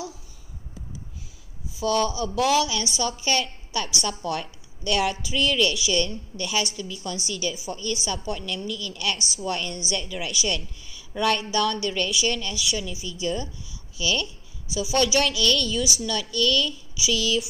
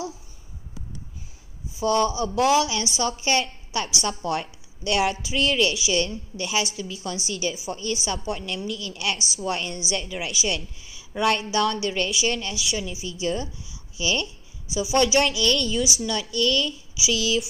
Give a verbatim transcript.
For a ball and socket type support, there are three reactions that has to be considered for each support, namely in X, Y, and Z direction. Write down the reaction as shown in figure. Okay. So for joint A, use node A three,